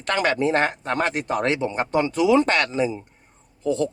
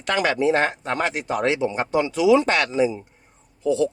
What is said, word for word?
ตั้งแบบนี้นะฮะสามารถติดต่อได้ที่ผมครับต้นศูนย์ แปด หนึ่ง หก หก